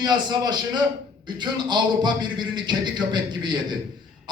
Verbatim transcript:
Dünya Savaşı'nı bütün Avrupa birbirini kedi köpek gibi yedi.